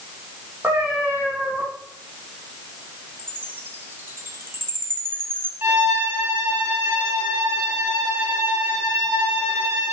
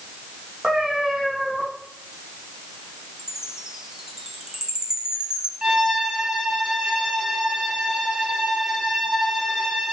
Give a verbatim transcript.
(no speech)